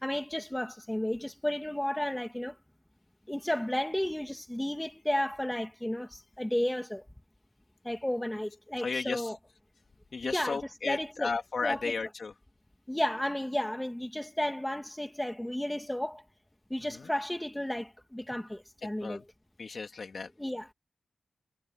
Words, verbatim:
I mean, it just works the same way. You just put it in water and, like, you know, instead of blending, you just leave it there for, like, you know, a day or so, like overnight. So Like, you just so, you just yeah, soak just let it it sit, uh, for a soak day it or for. two. Yeah, I mean, yeah, I mean, you just then once it's like really soaked, you just Hmm. crush it, it will like become paste. I mean, Uh, like, Pieces like that. yeah.